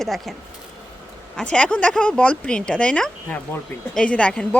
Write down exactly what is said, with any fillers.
দেখেন। আচ্ছা এখন দেখাবো বল প্রিন্টটা, তাই না? হ্যাঁ বল প্রিন্ট। এই যে দেখেন